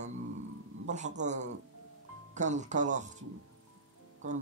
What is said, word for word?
بالحق كانوا الكلاخت